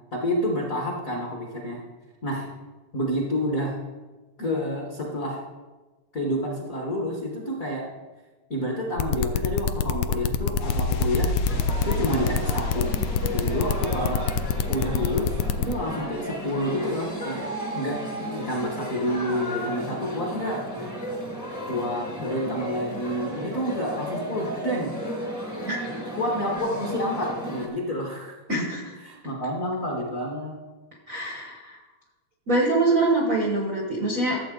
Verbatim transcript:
Tapi itu bertahap kan aku mikirnya. Nah, begitu udah ke setelah kehidupan setelah lulus itu tuh kayak ibaratnya tanggung jawabnya tadi waktu kamu kuliah tuh atau aku kuliah itu cuma dikasih satu. Jadi waktu kalau udah lulus itu langsung kayak sepuluh gitu kan. Enggak ditambah satu dulu, ditambah satu kuat enggak? Kuat, terus ditambah lagi. Itu enggak langsung sepuluh. Dan kuat dapur isi angkat gitu loh. Makanya apa gitu banget. Berarti kamu sekarang ngapain dong berarti? Maksudnya